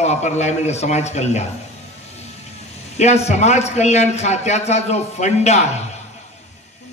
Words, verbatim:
वापरलाय म्हणजे समाज कल्याण. या समाज कल्याण खात्याचा जो फंड आहे